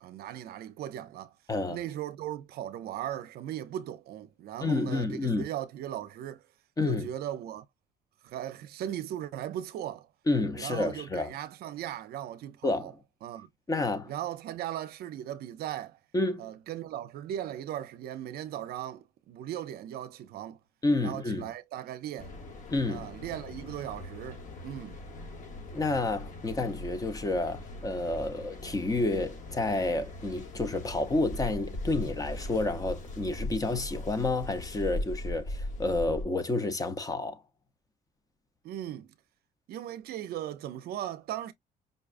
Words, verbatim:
啊，哪里哪里过奖了。嗯那时候都是跑着玩儿，什么也不懂。然后嗯呢，这个学嗯嗯校体育老师就嗯觉得我还身体素质还不错，嗯，然后是是，就赶鸭子上架让我去呵，跑啊，那然后参加了市里的比赛，嗯呃，跟着老师练了一段时间，每天早上五六点就要起床，然后起嗯嗯来大概练，嗯。啊，练了一个多小时，嗯。那你感觉就是呃，体育在你就是跑步在你对你来说，然后你是比较喜欢吗？还是就是呃，我就是想跑？嗯，因为这个怎么说啊？当时。